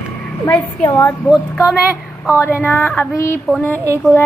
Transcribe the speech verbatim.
भाई इसकी आवाज़ बहुत कम है और है ना अभी पौने एक हो रहा है।